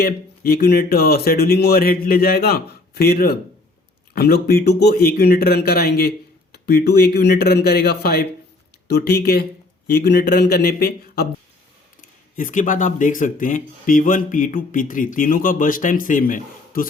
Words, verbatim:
एक unit scheduling overhead ले जाएगा, फिर हम लोग पी टू को एक यूनिट रन कराएंगे, तो पी टू एक यूनिट रन करेगा फाइव, तो ठीक है एक यूनिट रन करने पे अब इसके बाद आप देख सकते हैं P one, P to, P three तीनों का बर्स्ट टाइम सेम है, तो